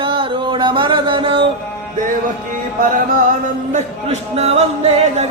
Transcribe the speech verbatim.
Devaki Parmanand Krishna Vande.